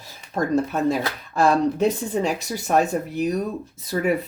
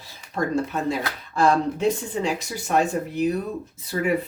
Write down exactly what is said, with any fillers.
pardon the pun there. Um, this is an exercise of you sort of